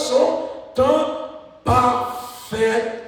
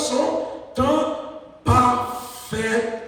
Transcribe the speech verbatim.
sont parfaits.